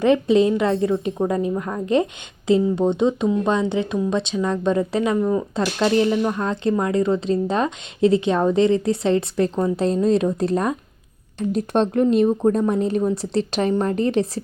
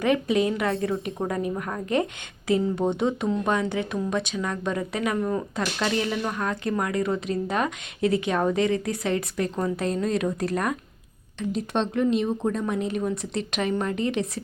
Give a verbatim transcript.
Plane ರಾಗಿ ರೊಟ್ಟಿ ಕೂಡ ನೀವು ಹಾಗೆ ತಿನ್ಬೋದು. ತುಂಬ ಅಂದರೆ ತುಂಬ ಚೆನ್ನಾಗಿ ಬರುತ್ತೆ. ನಾವು ತರಕಾರಿ ಎಲ್ಲನೂ ಹಾಕಿ ಮಾಡಿರೋದ್ರಿಂದ ಇದಕ್ಕೆ ಯಾವುದೇ ರೀತಿ ಸೈಡ್ಸ್ ಬೇಕು ಅಂತ ಏನೂ ಇರೋದಿಲ್ಲ. ಖಂಡಿತವಾಗ್ಲೂ ನೀವು ಕೂಡ ಮನೇಲಿ ಒಂದ್ಸತಿ ಟ್ರೈ ಮಾಡಿ. ರೆಸಿಪಿ